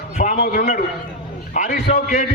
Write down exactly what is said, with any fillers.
Farm house ఉన్నాడు. Harish Rao KT